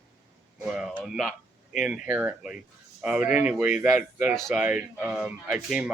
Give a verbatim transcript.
well, not inherently. Uh, but anyway, that, that aside, um, I came